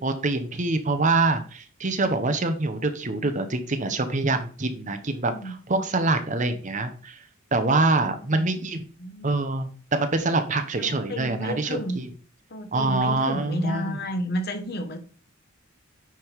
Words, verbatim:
โปรตีนพี่เพราะว่าที่เชื่อบอกว่าเชียวหิวดึกหิวดึกอ่ะจริงๆอ่ะเชียวพยายามกินนะกินแบบพวกสลัดอะไรอย่างเงี้ยแต่ว่ามันไม่อิ่มเออแต่มันเป็นสลัดผักเฉโปรยๆเลตียนอะนะไม่ที่เชียวถึงกินโปรอ๋อตีนไม่ถึงไม่ได้มันจะหิวมัน